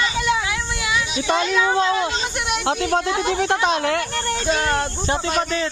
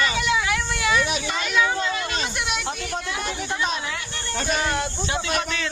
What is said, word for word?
Kaya mo yan? Itali mo ba? Hati Badit, hindi mo itatali? Si Hati Badit.